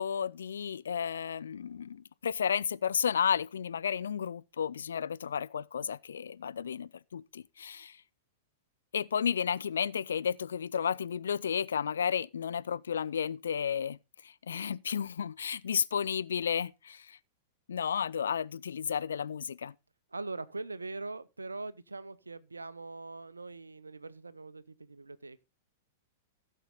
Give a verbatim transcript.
di, ehm, preferenze personali, quindi magari in un gruppo bisognerebbe trovare qualcosa che vada bene per tutti. E poi mi viene anche in mente che hai detto che vi trovate in biblioteca, magari non è proprio l'ambiente, ehm, più disponibile, no, ad ad utilizzare della musica. Allora, quello è vero, però diciamo che abbiamo noi in università abbiamo due tipi di biblioteche.